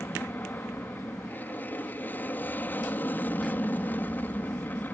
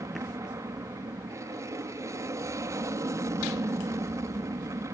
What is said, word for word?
(no speech)